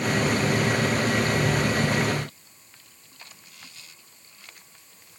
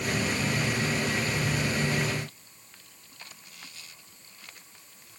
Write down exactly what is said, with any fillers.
(no speech)